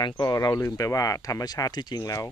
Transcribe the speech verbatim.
ก็เราลืมไปว่าธรรมชาติที่จริงแล้ว